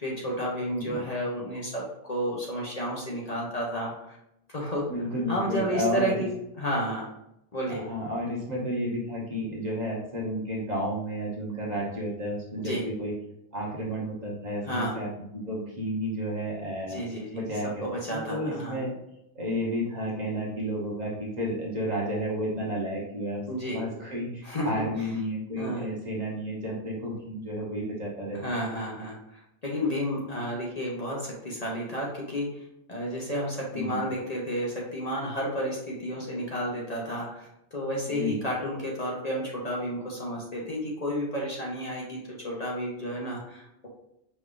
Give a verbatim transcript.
पे छोटा भीम जो है उन्हीं सबको समस्याओं से निकालता था। तो बिल्कुल, हम जब बिल्कुल इस तरह और की इस हाँ, हाँ, बोलिए। हाँ, और इसमें तो ये भी था कि जो है अक्सर उनके गाँव में या जो उनका राज्य होता है उसमें जब जी। भी कोई आक्रमण होता था या हाँ। समस्या आती थी तो भीम ही जो है अ, जी, जी, जी, बचाया सबको करता था। बचाता तो था, इसमें हाँ। ये भी था कहना कि लोगों का कि फिर जो राजा है वो इतना नालायक क्यों है, उसके जी। पास कोई आर्मी नहीं है, कोई हाँ। अ, सेना नहीं है, जब देखो भीम जो है वही बचाता रहता हाँ, है। हाँ, हाँ। लेकिन भीम अ, देखिए बहुत शक्तिशाली था क्योंकि अ, जैसे हम हुँ, शक्तिमान हुँ। देखते थे, शक्तिमान हर परिस्थितियों से निकाल देता था। तो वैसे ही जी, कार्टून के तौर पे हम छोटा भीम को समझते थे कि कोई भी परेशानी आएगी तो छोटा भीम जो है ना, वो